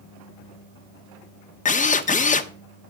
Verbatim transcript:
(no speech)